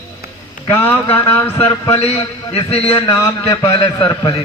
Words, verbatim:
गांव का नाम सरपली, इसीलिए नाम के पहले सरपली।